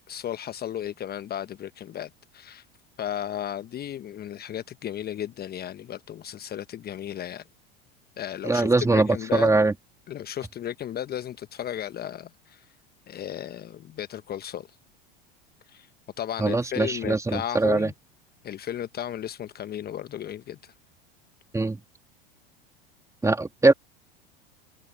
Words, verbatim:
سول حصل له ايه كمان بعد بريكنج باد. فدي من الحاجات الجميلة جدا يعني، برضو المسلسلات الجميلة يعني. آه، لو لا شفت لازم انا بريكنج بتفرج باد عليه. لو شفت بريكنج باد لازم تتفرج على بيتر كول سول. وطبعا خلاص ماشي الفيلم لازم اتفرج بتاعهم عليه. الفيلم بتاعهم اللي اسمه الكامينو برضو جميل جدا. مم. لا